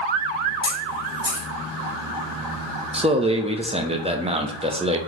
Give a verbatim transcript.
Slowly we descended that mount of desolation.